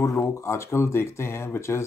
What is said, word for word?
वो लोग आजकल देखते हैं विच इज़